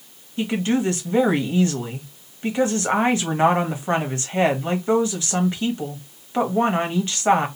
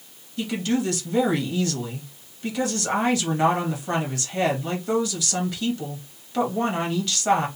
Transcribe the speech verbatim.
He could do this very easily, because his eyes were not on the front of his head like those of some people, but one on each side.